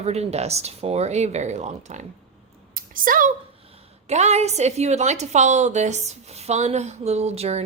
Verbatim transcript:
covered in dust for a very long time. So, guys, if you would like to follow this fun little journey,